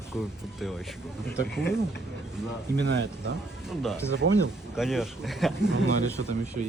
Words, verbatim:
Такую бутылочку. Такую? Да. Именно это, да? Ну да. Ты запомнил? Конечно. Ну, или что там еще есть?